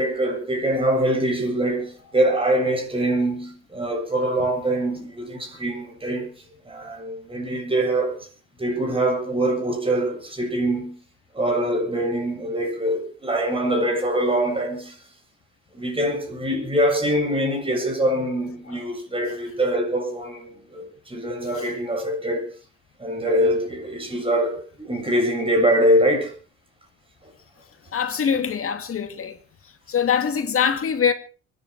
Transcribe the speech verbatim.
Like, uh, they can have health issues like their eye may strain uh, for a long time using screen time, and maybe they have they could have poor posture sitting or uh, bending, like uh, lying on the bed for a long time. We can we, we have seen many cases on news that with the help of phone, uh, children are getting affected and their health issues are increasing day by day, right? Absolutely, absolutely. So that is exactly where